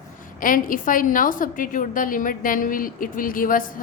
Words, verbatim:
and if I now substitute the limit, then will it will give us